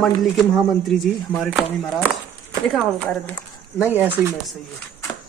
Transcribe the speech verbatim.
मंडली के महामंत्री जी हमारे टॉमी महाराज देखा हम कर दे नहीं ऐसे ही में सही है।